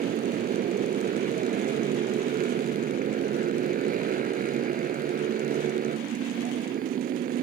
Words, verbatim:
(no speech)